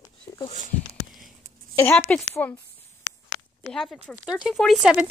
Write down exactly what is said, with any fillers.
It happened from it happened from thirteen forty-seven